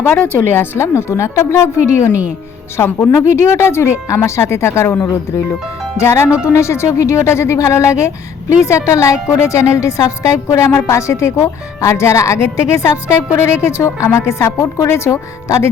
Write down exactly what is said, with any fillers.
আবারও চলে আসলাম নতুন একটা ব্লগ ভিডিও নিয়ে। সম্পূর্ণ ভিডিওটা জুড়ে আমার সাথে থাকার অনুরোধ রইল। যারা নতুন এসেছো ভিডিওটা যদি ভালো লাগে প্লিজ একটা লাইক করে চ্যানেলটি সাবস্ক্রাইব করে আমার পাশে থেকো। আর যারা আগের থেকে সাবস্ক্রাইব করে রেখেছো আমাকে সাপোর্ট করেছো তাদের